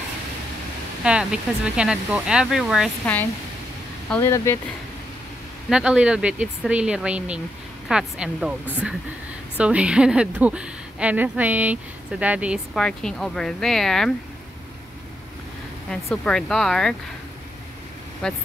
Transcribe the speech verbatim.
uh, because we cannot go everywhere. It's kind a little bit, not a little bit, it's really raining cats and dogs. So we cannot do anything. So Daddy is parking over there, and super dark, but